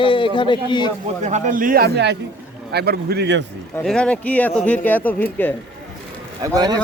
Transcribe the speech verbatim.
এখানে কি আমি একবার ঘুরে গেছি, এখানে কি এত ভিড় কে এত ভিড় কে?